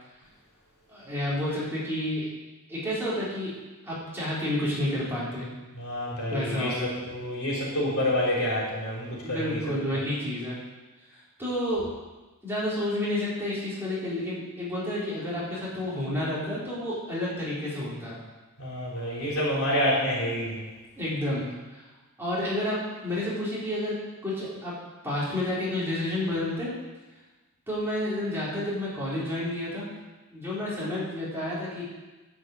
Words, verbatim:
या बोल सकते हैं कि एक ऐसा होता है कि आप चाह के भी कुछ नहीं कर पाते, हाँ, वैसा ये सब वाला। तो ये सब तो ऊपर वाले के हाथ में है, हम कुछ कर नहीं बिल्कुल सकते। वही चीज़ है। तो ज़्यादा सोच भी नहीं सकते इस चीज़ को लेके, लेकिन एक बोलते हैं कि अगर आपके साथ वो होना रहता है तो वो अलग तरीके से होता है। हाँ भाई, ये सब हमारे हाथ में है ही नहीं। एकदम। और अगर आप मेरे से पूछे कि अगर कुछ आप पास्ट में जाके कुछ डिसीजन बदलते, तो मैं जब जाते जब मैं कॉलेज ज्वाइन किया था, जो मैं समय बिताया था कि